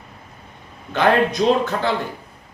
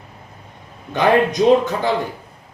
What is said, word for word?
গায়ের জোর খাটালে